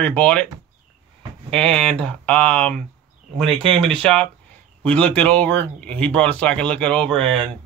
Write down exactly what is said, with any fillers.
bought it, and um, when they came in the shop, we looked it over. He brought it so I could look it over, and